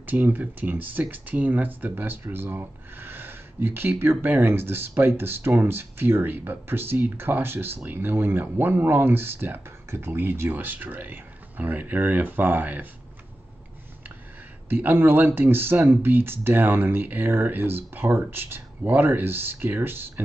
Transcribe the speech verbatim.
fifteen, fifteen, sixteen. That's the best result. You keep your bearings despite the storm's fury, but proceed cautiously, knowing that one wrong step could lead you astray. All right, area five. The unrelenting sun beats down and the air is parched. Water is scarce and